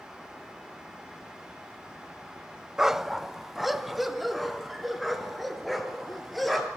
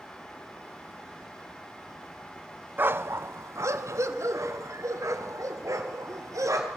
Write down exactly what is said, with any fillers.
(no speech)